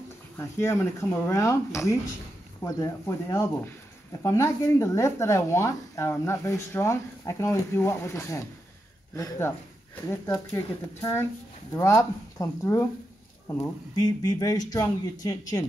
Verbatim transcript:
Now here I'm going to come around, reach for the, for the elbow. If I'm not getting the lift that I want, or I'm not very strong, I can always do what with this hand? Lift up. Lift up here, get the turn, drop, come through. Be, be very strong with your chin.